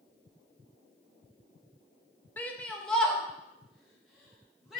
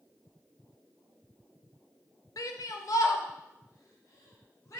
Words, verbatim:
Leave me alone!